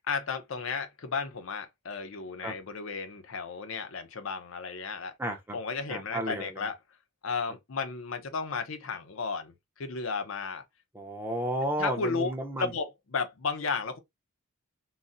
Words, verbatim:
อา ตอน ตรงเนี้ย คือบ้านผมอะ เอ่อ อยู่ในครับ บริเวณแถวเนี่ย แหลมฉบัง อะไรเงี้ย แล้วอา ครผับ อมก็จะเห็า นมาตท่า้งแตเ่เด็กแล้ว รือเลย เอ่อ ครับ มัน มันจะต้องมาที่ถังก่อน ขึ้นเรือมา อ๋อ ถ้าคุเดณินรู้ น้ำมัน ระบบแบบบางอย่างแล้ว คุ